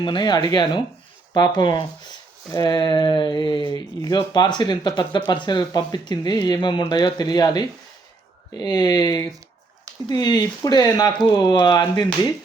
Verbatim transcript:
అని అడిగాను. పాపం ఇగో పార్సిల్ ఇంత పెద్ద పార్సిల్ పంపించింది, ఏమేమి ఉన్నాయో తెలియాలి. ఇది ఇప్పుడే నాకు అందింది.